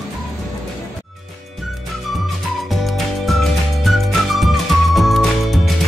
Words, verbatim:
(no speech)